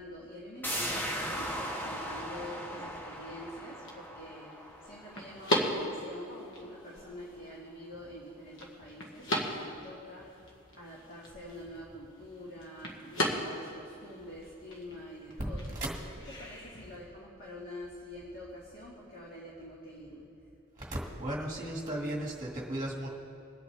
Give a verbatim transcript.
Y a mí me encanta experiencias porque siempre que hay una organización o una persona que ha vivido en diferentes países, toca adaptarse a una nueva cultura, costumbres, clima y de todo. ¿Qué te parece si lo dejamos para una siguiente ocasión? Porque ahora ya tengo que ir. Bueno, sí, está bien, este, te cuidas mucho.